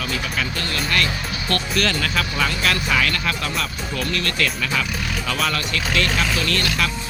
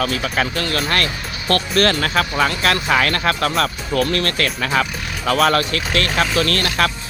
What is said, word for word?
เรามีประกันเครื่องยนต์ให้หกเดือนนะครับหลังการขายนะครับสำหรับโฉมลิมิเต็ดนะครับแต่ว่าเราเช็คเป๊ะครับตัวนี้นะครับ